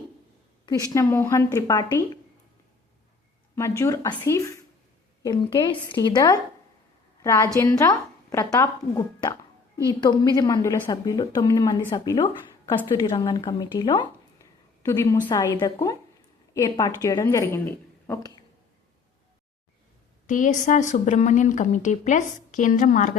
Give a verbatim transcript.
Krishnamohan Tripathi, Mazdoor Asif, MK Sridhar, Rajendra Pratap Gupta. ఈ తొమ్మిది మందుల సభ్యులు తొమ్మిది మంది సభ్యులు కస్తూరి రంగన్ కమిటీలో తుది ముసాయిదాకు ఏర్పాటు చేయడం జరిగింది. Okay. TSR Subramanian committee plus కేంద్ర మార్గ